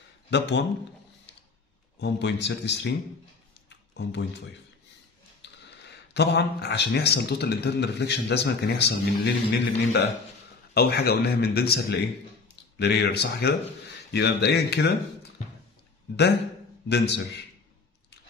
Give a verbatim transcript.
That one, one point three three one point five. طبعا عشان يحصل توتال انترنال ريفليكشن لازم كان يحصل من منين لمنين بقى؟ اول حاجه قلناها من دنسر لايه؟ لرير، صح كده؟ يبقى مبدئيا كده ده دنسر